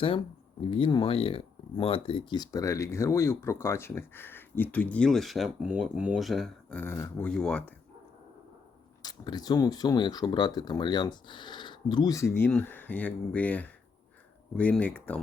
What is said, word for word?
систем, він має мати якийсь перелік героїв прокачаних, і тоді лише може е, воювати. При цьому всьому, якщо брати там альянс друзів, він якби виник там